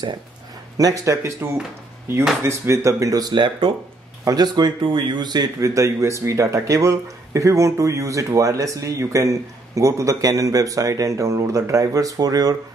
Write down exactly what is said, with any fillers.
step. Next step is to use this with the Windows laptop. I'm just going to use it with the U S B data cable. If you want to use it wirelessly, you can go to the Canon website and download the drivers for your